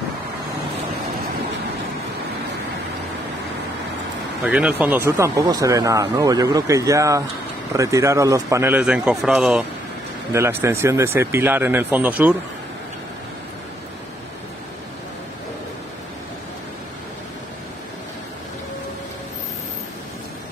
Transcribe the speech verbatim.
Aquí en el fondo sur tampoco se ve nada nuevo. Yo creo que ya retiraron los paneles de encofrado de la extensión de ese pilar en el fondo sur.